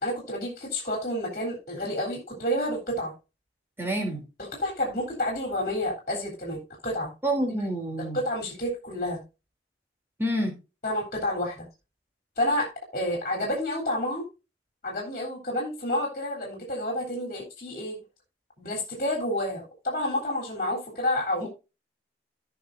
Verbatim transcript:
انا كنت بجيب كيكه شوكولاته من مكان غالي قوي، كنت بجيبها بالقطعه. تمام. القطعه كانت ممكن تعدي أربعمية، ازيد كمان القطعه. ده اوه. القطعه مش الكيك كلها، امم. فاهمه؟ القطعه الواحده. فانا آه عجبتني قوي طعمها، عجبني قوي. وكمان في مره كده لما جيت اجاوبها تاني لقيت فيه ايه، بلاستيكيه جواها. طبعا المطعم عشان معروف وكده، او